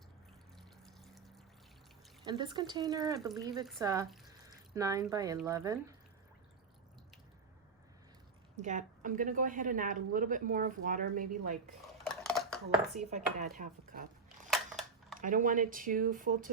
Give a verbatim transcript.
And this container, I believe it's a nine by eleven. Again, I'm gonna go ahead and add a little bit more of water, maybe like, well, let's see if I could add half a cup. I don't want it too full to